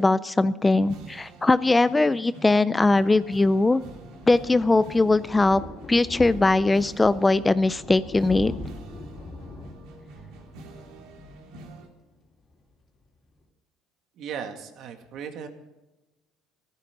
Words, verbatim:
about something. Have you ever written a review that you hope you would help future buyers to avoid a mistake you made? Yes, I've written